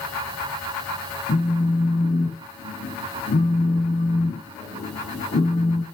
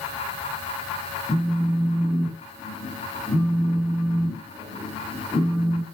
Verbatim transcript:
(no speech)